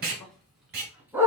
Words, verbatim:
(no speech)